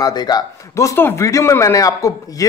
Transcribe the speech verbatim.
देगा। दोस्तों वीडियो में मैंने आपको ये